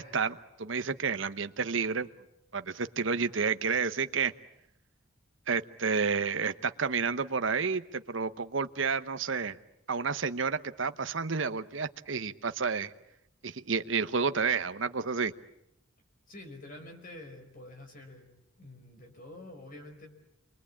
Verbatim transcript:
estar, tú me dices que el ambiente es libre, parece estilo G T A, quiere decir que este, estás caminando por ahí, te provocó golpear, no sé, a una señora que estaba pasando y la golpeaste y pasa, eh, y, y- y el juego te deja, una cosa así. Sí, literalmente podés hacer mm, de todo. Obviamente